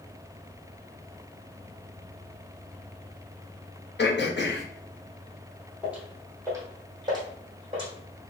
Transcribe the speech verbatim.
(no speech)